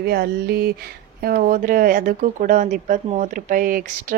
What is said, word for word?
ಅಲ್ಲಿ ಹೋದರೆ ಅದಕ್ಕೂ ಕೂಡ ಒಂದು ಇಪ್ಪತ್ತು ಮೂವತ್ತು ರೂಪಾಯಿ ಎಕ್ಸ್ಟ್ರಾ